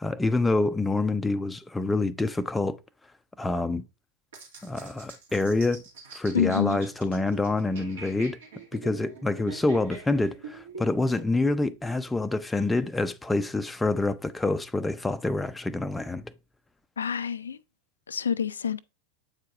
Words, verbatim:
uh, even though Normandy was a really difficult um, uh, area for the Allies to land on and invade, because it like it was so well defended, but it wasn't nearly as well defended as places further up the coast where they thought they were actually going to land. Right. So they sent